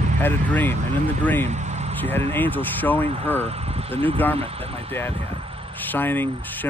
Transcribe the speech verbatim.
had a dream, and in the dream, she had an angel showing her the new garment that my dad had, shining, shimmering.